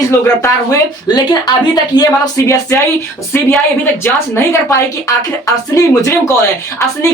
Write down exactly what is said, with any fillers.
लोग गिरफ्तार हुए, लेकिन अभी तक ये मतलब सीबीएसई सीबीआई अभी तक जांच नहीं कर पाई कि आखिर असली मुजरिम कौन है, असली